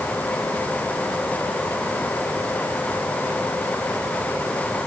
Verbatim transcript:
(no speech)